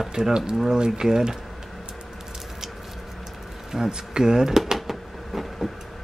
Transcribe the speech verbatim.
wrapped it up really good. That's good.